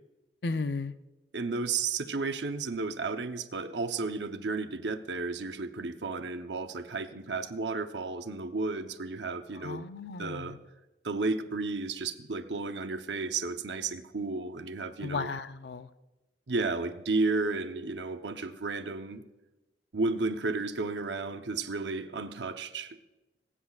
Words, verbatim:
Mhm. in those situations, in those outings, but also, you know, the journey to get there is usually pretty fun. It involves, like, hiking past waterfalls in the woods where you have, you know, the Oh. the lake breeze just, like, blowing on your face, so it's nice and cool, and you have, you know Wow. yeah, like deer and, you know, a bunch of random woodland critters going around because it's really untouched